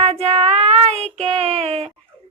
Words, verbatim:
जाई के